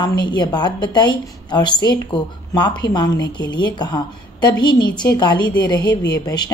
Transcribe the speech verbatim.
हमने यह बात बताई और सेठ को माफी मांगने के लिए कहा। तभी नीचे गाली दे रहे वे वैष्णव